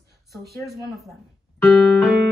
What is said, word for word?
So here's one of them.